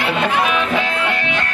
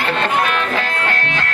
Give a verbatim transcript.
(no speech)